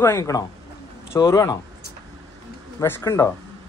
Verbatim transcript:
വാങ്ങിക്കണോ? ചോറ് വേണോ? വിശക്കുണ്ടോ?